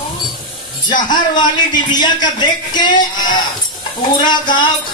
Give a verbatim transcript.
जहर वाली डिबिया का देख के पूरा गांव